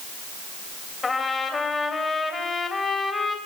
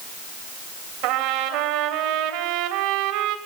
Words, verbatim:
(no speech)